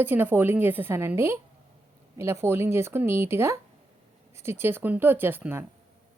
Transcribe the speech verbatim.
చిన్న ఫోల్డింగ్ చేసేసానండి. ఇలా ఫోల్డింగ్ చేసుకుని నీట్గా స్టిచ్ చేసుకుంటూ వచ్చేస్తున్నాను.